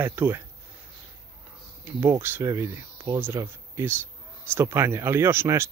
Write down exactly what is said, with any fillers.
E, tu je. Bog sve vidi. Pozdrav iz Stopanje. Ali još nešto.